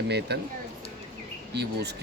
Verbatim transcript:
metan y busquen